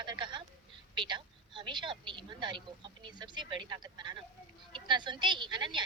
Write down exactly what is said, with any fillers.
कर कहा, बेटा हमेशा अपनी ईमानदारी को अपनी सबसे बड़ी ताकत बनाना। इतना सुनते ही अनन्या